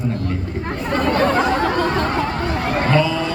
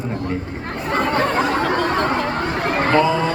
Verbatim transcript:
พอ